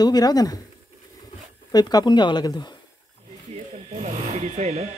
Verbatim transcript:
उभी राहू दे ना, पाईप कापून घ्यावा लागेल तो. किडीचं आहे ना.